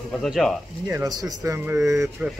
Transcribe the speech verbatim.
Chyba zadziała. Nie no, system